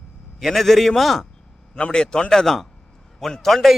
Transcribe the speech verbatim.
என்ன தெரியுமா? நம்முடைய தொண்டை தான். உன் தொண்டை